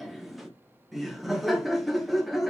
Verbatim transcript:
(no speech)